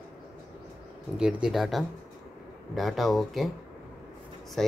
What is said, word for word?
get the data data okay.